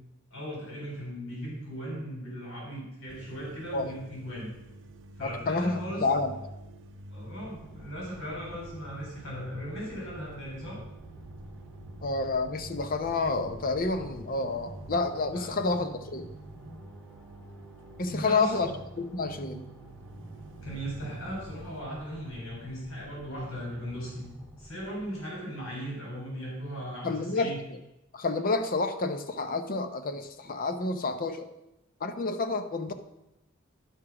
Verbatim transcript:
اه تقريبا كان بيجيب جوان بالعبيط، لعب شويه كده اه وجيب فيه جوان. كان ففي الاخر كاس خالص، العالم. اه للاسف في الاخر خالص ما ميسي خدها تقريبا، ميسي اللي خدها تاني صح؟ آه ميسي اللي خدها تقريبا. اه آه. لا لا ميسي خدها واحد وعشرين. ميسي خدها واحد وعشرين اتنين وعشرين. كان يستحقها بصراحه، هو واحد منهم يعني، وكان يستحق برضه واحده ليفاندوسكي. بس هي برضه مش عارف المعايير، او هم بياخدوها على خلي اساس ايه. بالك خلي بالك صلاح كان يستحق كان يستحق ألفين وتسعتاشر. عارف مين اللي خدها؟ فان دايك.